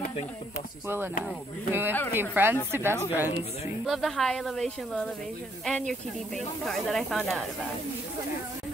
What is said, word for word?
Will and I. We became friends to best friends. Love the high elevation, low elevation, and your T D bank card that I found out about.